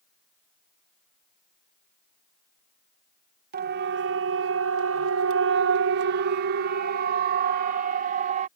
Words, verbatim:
(no speech)